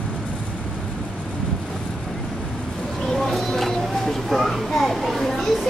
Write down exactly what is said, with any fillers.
Here's a problem.